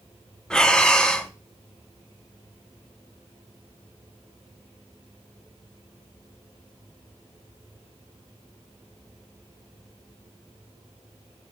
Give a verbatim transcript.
(no speech)